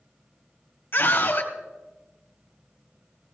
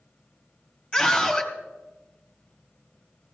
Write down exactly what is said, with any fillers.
Ow!